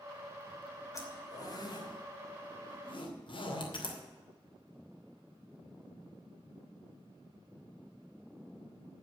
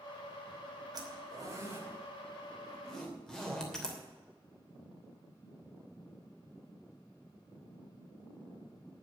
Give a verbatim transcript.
(no speech)